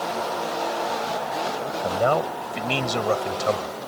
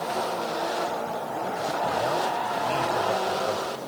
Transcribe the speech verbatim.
Now, it means a rough and tumble.